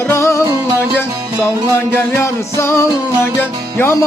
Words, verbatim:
Salla gel, salla gel yar, salla gel. Yaman